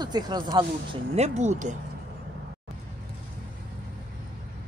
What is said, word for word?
Цих розгалуджень не буде.